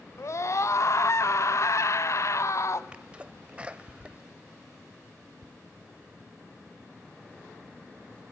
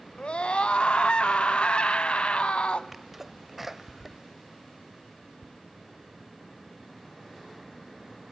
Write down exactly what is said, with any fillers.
(no speech)